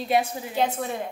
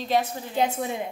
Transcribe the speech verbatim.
Guess what it is? Guess what it is?